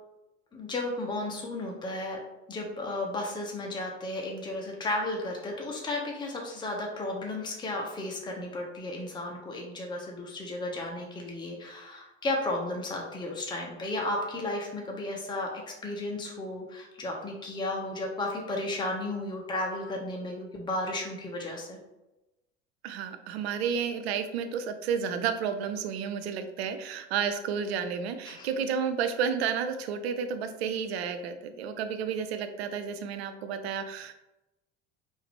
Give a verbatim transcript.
जब मानसून होता है, जब अ, बसेस में जाते हैं, एक जगह से ट्रैवल करते हैं, तो उस टाइम पे क्या सबसे ज़्यादा प्रॉब्लम्स क्या फेस करनी पड़ती है इंसान को एक जगह से दूसरी जगह जाने के लिए? क्या प्रॉब्लम्स आती है उस टाइम पे? या आपकी लाइफ में कभी ऐसा एक्सपीरियंस हो, जो आपने किया हो, जब काफ़ी परेशानी हुई हो ट्रैवल करने में क्योंकि बारिशों की वजह से? हाँ, हमारे लाइफ में तो सबसे ज़्यादा प्रॉब्लम्स हुई हैं मुझे लगता है अ, स्कूल जाने में क्योंकि जब हम बचपन था ना तो छोटे थे तो बस से ही जाया करते थे और कभी-कभी जैसे लगता था जैसे मैंने आपको बताया